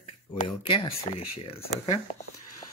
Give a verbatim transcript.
oil gas ratios, okay?